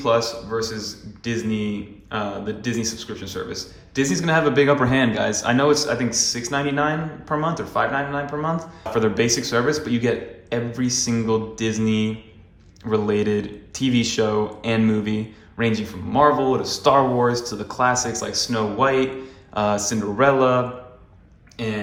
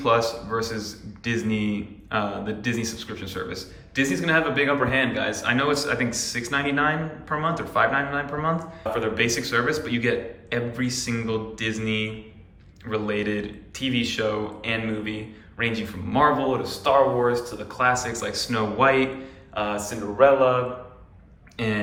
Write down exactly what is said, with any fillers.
Plus versus Disney, uh, the Disney subscription service. Disney's gonna have a big upper hand, guys. I know it's, I think, six ninety-nine per month or five ninety-nine per month for their basic service, but you get every single Disney related T V show and movie, ranging from Marvel to Star Wars to the classics like Snow White, uh, Cinderella, and